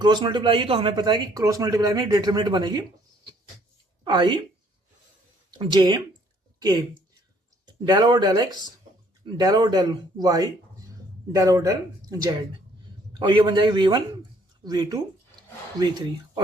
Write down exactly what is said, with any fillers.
Cross multiply है तो हमें पता है कि क्रॉस मल्टीप्लाई में डिटरमिनेंट बनेगी आई जे के, del over del x, del over del Y, del over del Z, और ये बन जाएगी we one we to we three.